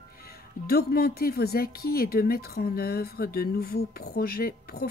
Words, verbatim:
d'augmenter vos acquis et de mettre en œuvre de nouveaux projets professionnels.